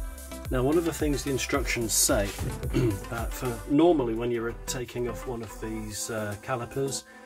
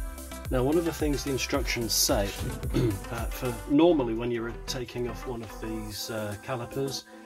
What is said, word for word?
Now, one of the things the instructions say, uh, for normally when you're taking off one of these uh, calipers,